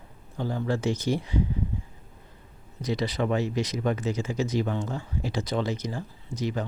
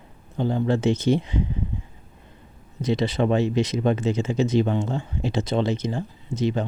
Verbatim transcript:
তাহলে আমরা দেখি যেটা সবাই বেশিরভাগ দেখে থাকে জি বাংলা, এটা চলে কিনা জি বাংলা।